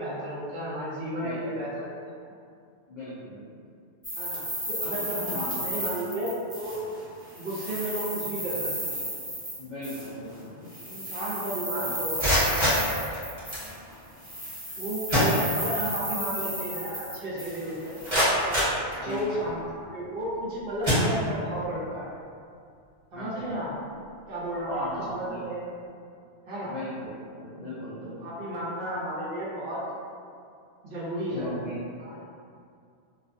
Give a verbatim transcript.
बेहतर होता है, हमारे जीवन के लिए बेहतर होता है। बिल्कुल। है ना? कि अगर जब हम बात नहीं मानेंगे तो गुस्से में लोग कुछ भी कर सकते हैं। बिल्कुल, बिल्कुल। इंसान जब उदास होता है वो अगर हम माफ़ी माँग लेते हैं अच्छे से दिल से तो सामने को कुछ अलग ही प्रभाव पड़ता है। समझ रहे अच्छा। हैं आप? क्या बोल रहा हूँ? हाँ, आप तो हाँ, समझ ही बिल्कुल। गए। है ना? बिल्कुल, बिल्कुल, बिल्कुल, तो बिल्कुल। माफ़ी माँगना हमारे लिए बहुत ज़रूरी है। ज़रूरी है।